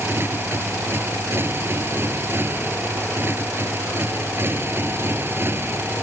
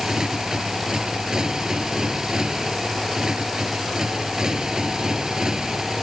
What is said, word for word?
(no speech)